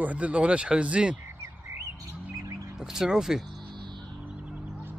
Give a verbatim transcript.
واحد الاغنيه شحال زين راك تسمعوا فيه.